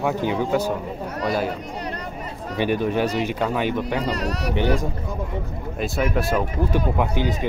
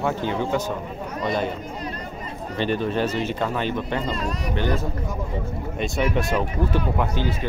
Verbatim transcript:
Vaquinha, viu, pessoal? Olha aí, ó. Vendedor Jesus de Carnaíba, Pernambuco, beleza? É isso aí, pessoal. Curta, compartilhe, inscreva.